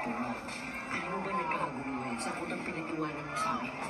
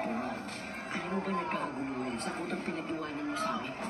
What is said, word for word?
Hindi mo ba nagkakaguluhan sa putang pinag-iwanan mo sa amin?